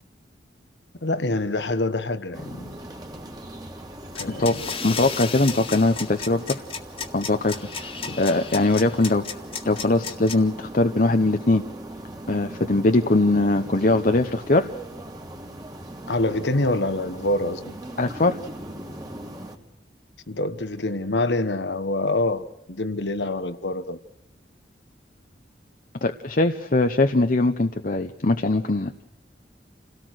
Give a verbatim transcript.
لا يعني ده حاجة وده حاجة يعني. متوقع متوقع كده، متوقع إن هو يكون تأثيره أكبر، أو متوقع يكون آه يعني، وليكن لو لو خلاص لازم تختار بين واحد من الاتنين، آه فديمبلي يكون آه، يكون ليه أفضلية في الاختيار. على فيتينيا ولا على الفار قصدي؟ على الفار. انت قلت فيتينيا، ما علينا. هو اه ديمبلي يلعب على كبار طبعا. طيب، شايف شايف النتيجة ممكن تبقى إيه الماتش يعني؟ ممكن